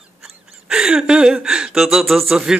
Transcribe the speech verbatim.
Tô, tô, tô, tô,